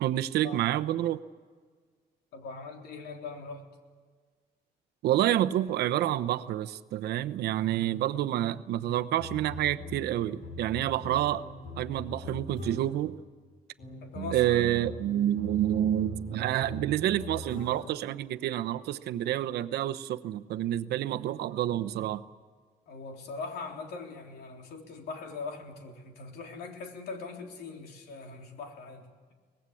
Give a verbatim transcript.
وبنشترك معاه وبنروح. طب وعملت ايه هناك بقى لما رحت؟ والله يا مطروح عبارة عن بحر بس انت فاهم يعني برضو ما ما تتوقعش منها حاجة كتير قوي يعني هي بحرها أجمد بحر ممكن تشوفه. في مصر ولا؟ آه، آه، بالنسبة لي في مصر ما رحتش أماكن كتير، أنا رحت اسكندرية والغردقة والسخنة، فبالنسبة لي مطروح أفضلهم بصراحة. هو بصراحة عامة يعني أنا ما شفتش بحر زي بحر مطروح. أنت بتروح هناك تحس إن أنت بتعوم في بسين، مش مش بحر عادي.